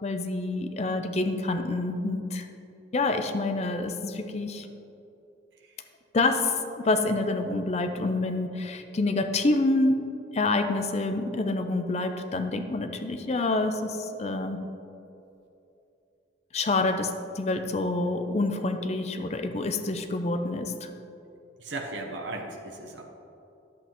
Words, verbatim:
weil sie, äh, die Gegend kannten. Und ja, ich meine, es ist wirklich das, was in Erinnerung bleibt. Und wenn die negativen Ereignisse in Erinnerung bleibt, dann denkt man natürlich: „Ja, es ist, äh“ „schade, dass die Welt so unfreundlich oder egoistisch geworden ist.“ Ich sage dir aber eins, es ist